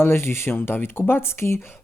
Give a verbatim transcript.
Znaleźli się Dawid Kubacki,